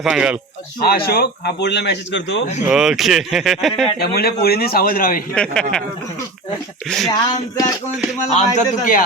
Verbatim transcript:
सांगाल? हा अशोक हा पोरीला मेसेज करतो. ओके, त्यामुळे पोरींनी सावध राहावे. आमचा तुक्या